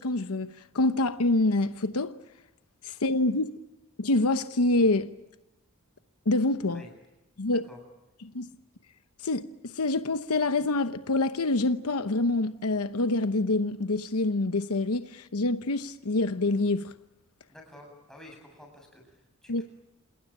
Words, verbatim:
quand je veux. Quand tu as une photo, c'est juste, tu vois ce qui est devant toi. Oui, Je, d'accord. je pense, c'est, c'est- je pense que c'est la raison av- pour laquelle j'aime pas vraiment euh, regarder des, des films, des séries. J'aime plus lire des livres. D'accord. Ah oui, je comprends parce que tu peux. Oui.